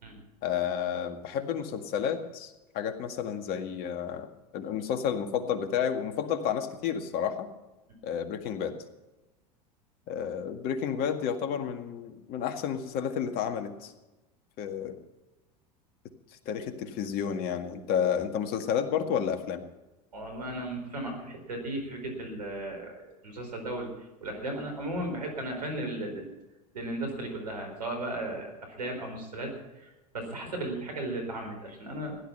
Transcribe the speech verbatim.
أه بحب المسلسلات. حاجات مثلا زي أه المسلسل المفضل بتاعي والمفضل بتاع ناس كتير الصراحة، بريكنج باد. بريكنج باد يعتبر من من أحسن المسلسلات اللي اتعملت في في تاريخ التلفزيون. يعني انت انت مسلسلات برضو ولا افلام؟ والله انا متفق في الحته دي، في فكره ال- المسلسل ده وال- والافلام. انا عموما بحب، انا فان لل- لل- للاندستري كلها، سواء بقى افلام او مسلسلات، بس حسب الحاجه اللي اتعملت. عشان انا